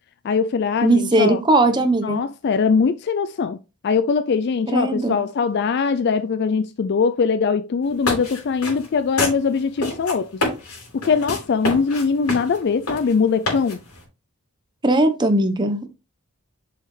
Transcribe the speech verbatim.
Aí eu falei, ah, gente, ó, Misericórdia, amiga. nossa, era muito sem noção. Aí eu coloquei, gente, ó, Credo. pessoal, saudade da época que a gente estudou, foi legal e tudo, mas eu tô saindo porque agora meus objetivos são outros. Porque, nossa, uns meninos nada a ver, sabe? Molecão. Credo, amiga.